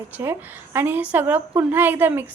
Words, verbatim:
आणि हे सगळं पुन्हा एकदा मिक्स